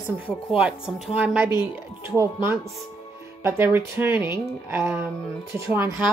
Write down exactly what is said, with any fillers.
them for quite some time, maybe twelve months, but they're returning um, to try and harvest